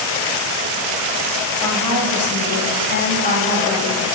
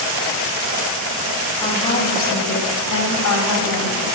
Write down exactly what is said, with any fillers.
I have listened to it and I have agreed.